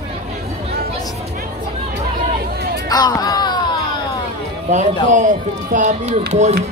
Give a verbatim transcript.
Ah! Final call, fifty-five meters, boys.